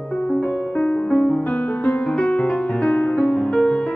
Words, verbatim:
(no speech)